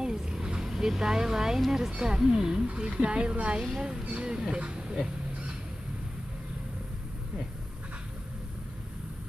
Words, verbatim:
Вітаю лайнер, так. Вітаю лайнер з Юльки.